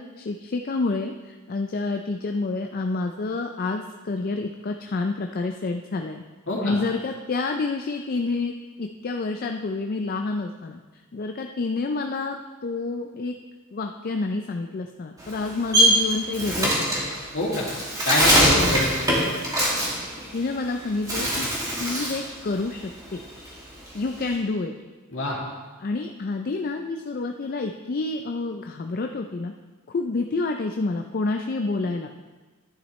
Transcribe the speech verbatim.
शिक्षिकामुळे, आमच्या टीचरमुळे अ, माझं आज करिअर इतकं छान प्रकारे सेट झालंय हो आणि का? जर का त्या दिवशी तिने इतक्या वर्षांपूर्वी मी लहान असताना, जर का तिने मला तो एक वाक्य नाही सांगितलं असतं, तर आज माझं जीवन काही वेगळंच होतं. हो का? काय म्हणाले? तिने मला सांगितलं, "तू हे करू शकते. You can do it." वाह! आणि आधी ना मी सुरुवातीला इतकी अ, घाबरट होती ना, खूप भीती वाटायची मला कोणाशीही बोलायला.